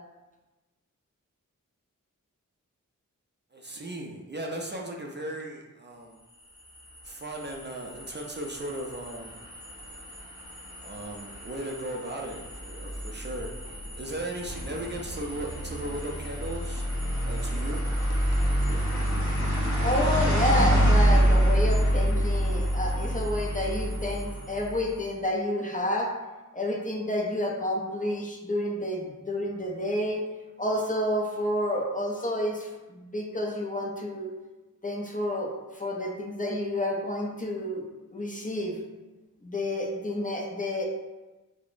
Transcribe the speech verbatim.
I see. Yeah, that sounds like a very um, fun and uh, intensive sort of um, um, way to go about it, for, for sure. Is there any significance to the, to the lit up candles uh, to you? Oh yeah, it's like a way of thinking. Uh, it's a way that you think everything that you have, everything that you accomplish during the during the day. Also for also it's because you want to thanks for for the things that you are going to receive. The the ne- the